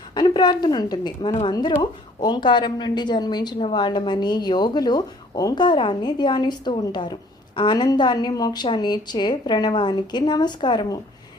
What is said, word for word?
అని ప్రార్థన ఉంటుంది. మనం అందరం ఓంకారం నుండి జన్మించిన వాళ్ళమని యోగులు ఓంకారాన్ని ధ్యానిస్తూ ఉంటారు. ఆనందాన్ని మోక్షాన్ని ఇచ్చే ప్రణవానికి నమస్కారము.